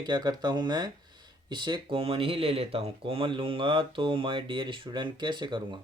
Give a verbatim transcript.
क्या करता हूँ, मैं इसे कॉमन ही ले लेता हूँ। कॉमन लूँगा तो माय डियर स्टूडेंट कैसे करूँगा,